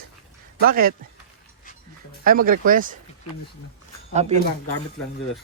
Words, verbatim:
Bakit? Ay mag-request? Happy lang, gamit lang, viewers.